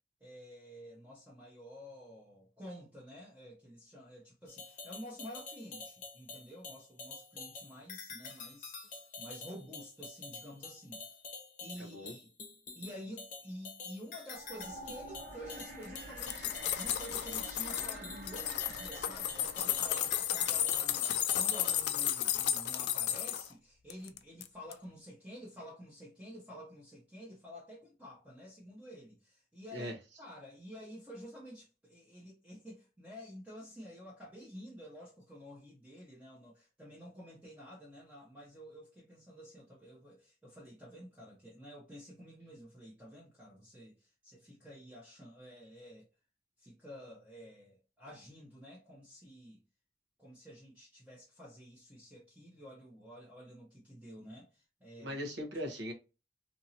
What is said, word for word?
é, nossa maior conta, né? É, que eles chamam, é, tipo assim, é o nosso maior cliente, entendeu? Nosso, o nosso cliente mais, né, mais, mais robusto, assim, digamos assim. E, e aí, e, e uma das coisas que ele fez foi justamente uma coisa que ele tinha falado no outro dia, sabe? Quando o aluno não aparece, ele, ele fala com não sei quem, ele fala com não sei quem, ele fala com não sei quem, ele fala até com o Papa, né? Segundo ele. E aí, é. cara, e aí foi justamente ele, ele, né? Então, assim, aí eu acabei rindo, é lógico, porque eu não ri dele, né? Eu não, também não comentei nada, né? Na, mas eu, eu fiquei pensando assim, eu, eu, eu falei, tá vendo, cara? Que, né? Eu pensei comigo mesmo, eu falei, tá vendo, cara? Você, você fica aí achando, é, é, fica é, agindo, né? Como se, como se a gente tivesse que fazer isso, isso e aquilo, e olha, olha, olha no que que deu, né? É, mas é sempre assim.